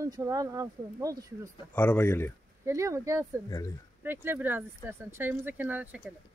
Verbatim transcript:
Çolağın altı. Ne oldu şu usta? Araba geliyor. Geliyor mu? Gelsin. Geliyor. Bekle biraz istersen. Çayımızı kenara çekelim.